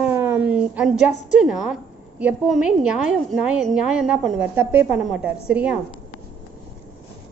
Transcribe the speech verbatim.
And ஜஸ்ட்னா எப்போவுமே நியாயம் நியாயம் நியாயம் தான் பண்ணுவார், தப்பே பண்ண மாட்டார். சரியா?